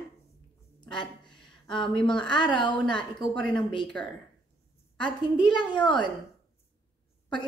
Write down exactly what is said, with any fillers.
At uh, may mga araw na ikaw pa rin ang baker. At hindi lang yon. Pag